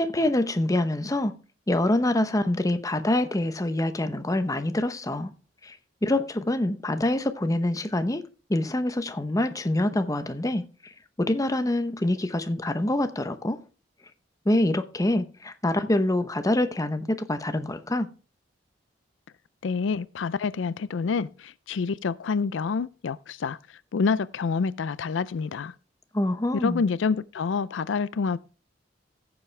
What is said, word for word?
캠페인을 준비하면서 여러 나라 사람들이 바다에 대해서 이야기하는 걸 많이 들었어. 유럽 쪽은 바다에서 보내는 시간이 일상에서 정말 중요하다고 하던데, 우리나라는 분위기가 좀 다른 것 같더라고. 왜 이렇게 나라별로 바다를 대하는 태도가 다른 걸까? 네, 바다에 대한 태도는 지리적 환경, 역사, 문화적 경험에 따라 달라집니다. 어허, 유럽은 예전부터 바다를 통한